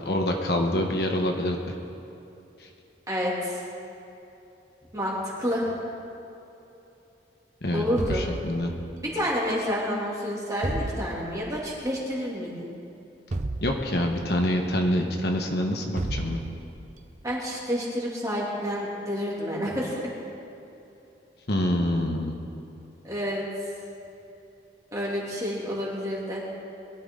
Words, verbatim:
Orada kaldığı bir yer olabilirdi. Evet. Mantıklı. Evet, bu Olurdu. şekilde. Bir tane mi eşarpan olsun isterdin, iki tane mi? Ya da çiftleştirir miydin? Yok ya, bir tane yeterli. İki tanesine nasıl bakacağım ben? Ben çiftleştirip sahiplendirirdim herhalde. Hmm. Evet. Öyle bir şey olabilirdi.